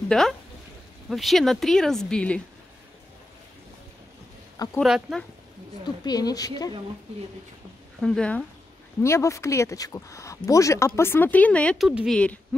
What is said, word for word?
Да? Вообще на три разбили. Аккуратно. Да, ступенечки. Да. Небо в клеточку. Боже, а посмотри на эту дверь.